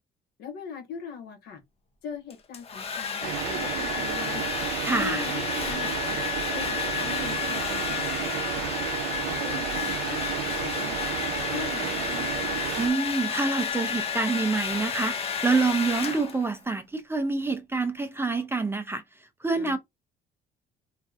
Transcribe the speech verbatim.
แล้วเวลาที่เราอะค่ะเจอเหตุการณ์สำคัญแบบฉุกเฉินนะคะค่ะเราจะทำอย่างไรให้สามารถเตรียมตัวรับมือได้ทันทีโดยที่ไม่เกิดเหตุการณ์ซ้ำรอยขึ้นอีกอะค่ะอืมถ้าเราเจอเหตุการณ์ใหม่ๆนะคะเราลองย้อนดูประวัติศาสตร์ที่เคยมีเหตุการณ์คล้ายๆกันน่ะค่ะเพื่อนำ